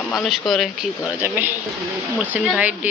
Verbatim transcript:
মানুষ করে কি করা যাবে। মুসলিম ভাই